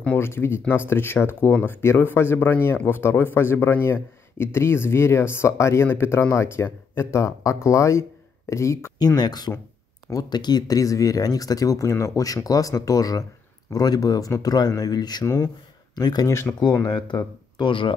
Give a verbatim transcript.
Как можете видеть, нас встречают клоны в первой фазе брони, во второй фазе брони и три зверя с арены Петронаки. Это Аклай, Рик и Нексу. Вот такие три зверя. Они, кстати, выполнены очень классно тоже. Вроде бы в натуральную величину. Ну и, конечно, клоны. Это тоже